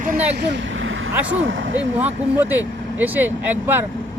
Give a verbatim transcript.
জন্য একজন আসুন এই মহাকুম্ভতে এসে একবার